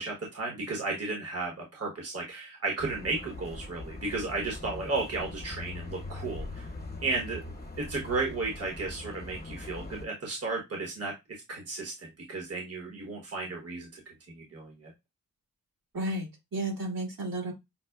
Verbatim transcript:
at the time because I didn't have a purpose. Like I couldn't make goals really because I just thought like, oh, okay, I'll just train and look cool. And it's a great way to, I guess, sort of make you feel good at the start, but it's not, it's consistent because then you you won't find a reason to continue doing it. Right. Yeah, that makes a lot of